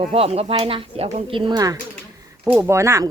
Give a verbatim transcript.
พร้อมกับไผนะสิเอาของกินเมื่อผู้บ่อน้ำ